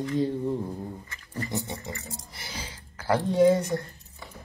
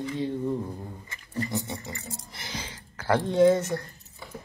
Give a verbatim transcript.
you. Come, yes.